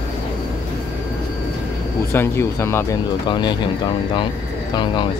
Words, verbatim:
五三七、五三八变速，刚练性当当当当当的。